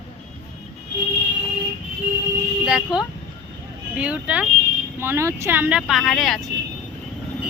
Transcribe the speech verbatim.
দেখো ভিউটা, মনে হচ্ছে আমরা পাহাড়ে আছি।